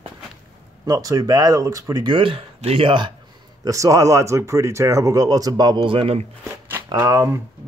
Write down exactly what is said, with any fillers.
not too bad. It looks pretty good. The uh, the side lights look pretty terrible. Got lots of bubbles in them. Um,